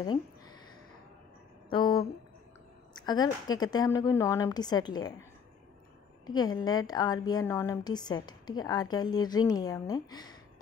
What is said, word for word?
तो अगर क्या कहते हैं हमने कोई नॉन एम्प्टी सेट लिया है, ठीक है, late R B a non empty set, ठीक है, आर के लिए रिंग लिया हमने,